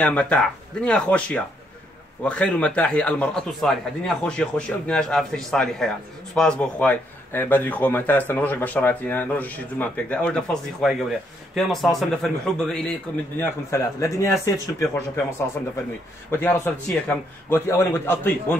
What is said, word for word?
متاع دنيا خوشية وخير المتاع هي المرأة الصالحة دنيا خوشية خوشية ودنياش أفتش صالحة يعني سباس بو خواي بدري خو متى استنرجك بشراتنا نرجع شيء زمان بيك ده أول ده فصدي خواي قولي في مصاصم ده فرمي حب إليكم من دنياكم ثلاثة لا دنيا سيد شو بيخرج في مصاصم ده فرمي قلت يا رسول تشيء كم قلت أولا قلت أطيب